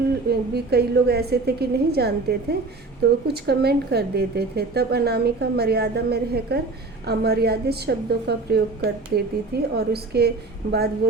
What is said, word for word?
भी कई लोग ऐसे थे कि नहीं जानते थे तो कुछ कमेंट कर देते थे। तब अनामिका मर्यादा में रहकर अमर्यादित शब्दों का प्रयोग कर देती थी और उसके बाद वो